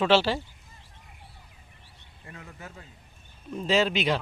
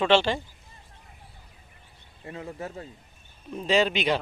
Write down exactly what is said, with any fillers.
টোটালটায় দেড় বিঘা।